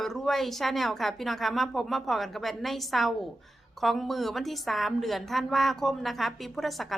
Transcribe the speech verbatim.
รวยชาแนลค่ะพี่น้องคะมาพบมาพอกันกับแบบในเศร้าของมือวันที่สามเดือนธันวาคมนะคะปีพุทธศัก